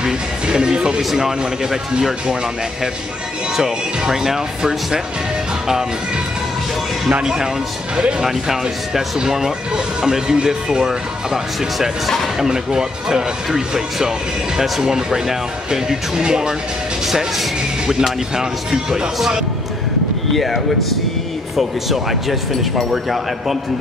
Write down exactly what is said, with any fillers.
We're going to be focusing on when I get back to New York, going on that heavy. So right now, first set, um, ninety pounds, ninety pounds, that's the warm up. I'm going to do this for about six sets. I'm going to go up to three plates. So that's the warm up right now. Going to do two more sets with ninety pounds, two plates. Yeah, let's see, focus. So I just finished my workout. I bumped into